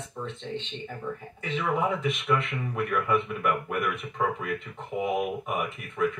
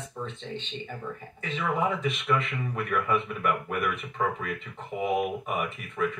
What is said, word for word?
birthday she ever had. Is there a lot of discussion with your husband about whether it's appropriate to call uh, Keith Richards